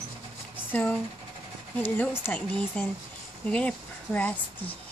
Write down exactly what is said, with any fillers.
So it looks like this, and you're going to press the